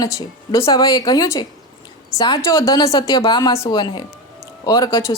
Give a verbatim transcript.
છે। ડોસાભાઈએ કહ્યું છે, સાચો ધન સત્ય ભામાં સુવન હે, ઓર કछु